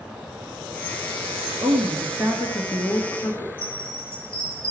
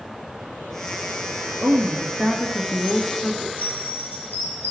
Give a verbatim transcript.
Only the fabric of the old carpets.